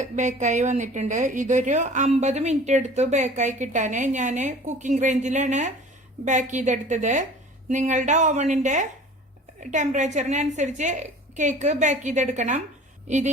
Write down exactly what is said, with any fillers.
ബേക്കായി വന്നിട്ടുണ്ട്. ഇതൊരു അമ്പത് മിനിറ്റ് എടുത്തു ബേക്കായി കിട്ടാന്. ഞാൻ കുക്കിംഗ് റേഞ്ചിലാണ് ബേക്ക് ചെയ്തെടുത്തത്. നിങ്ങളുടെ ഓവണിന്റെ ടെമ്പറേച്ചറിനനുസരിച്ച് കേക്ക് ബേക്ക് ചെയ്തെടുക്കണം. ഇത്